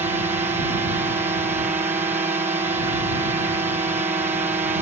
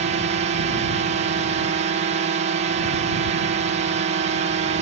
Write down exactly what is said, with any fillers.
(no speech)